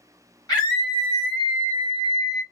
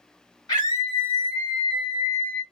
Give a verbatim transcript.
(no speech)